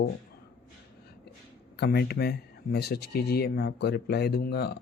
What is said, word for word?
Comment में message कीजिए, मैं आपको रिप्लाई दूंगा।